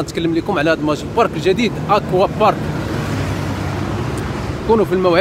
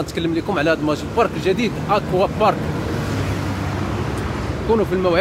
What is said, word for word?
نتكلم لكم على هذا الماجيك بارك الجديد اكوا بارك. كونوا في الموعد.